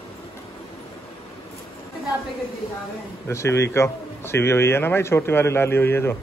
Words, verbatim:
CV का CV हुई है ना भाई, छोटी वाली लाली हुई है जो